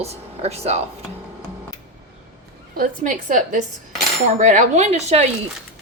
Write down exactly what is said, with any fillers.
are soft. Let's mix up this cornbread. I wanted to show you